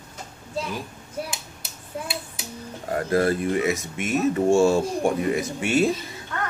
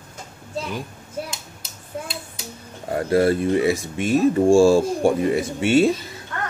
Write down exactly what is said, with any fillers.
Ni. Ada U S B, dua port U S B.